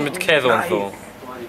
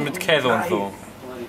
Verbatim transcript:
Mit Käse und so.